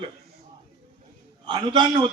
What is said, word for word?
अनुदान